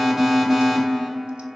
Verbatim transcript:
(no speech)